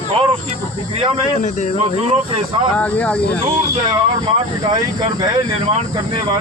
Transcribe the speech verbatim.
और उसकी प्रतिक्रिया में मजदूरों के साथ मजदूर और मार पिटाई कर भय निर्माण करने वाले